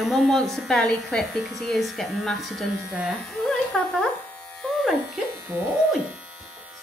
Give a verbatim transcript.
Mum wants a belly clip because he is getting matted under there. All right, Papa. All right, good boy.